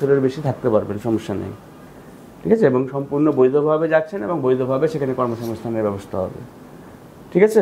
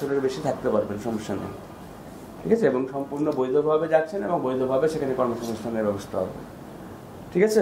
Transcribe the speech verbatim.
বছরের বেশি থাকতে পারবেন, সমস্যা নেই, ঠিক আছে, এবং সম্পূর্ণ বৈধভাবে যাচ্ছেন এবং বৈধভাবে সেখানে কর্মসংস্থানের ব্যবস্থা হবে, ঠিক আছে।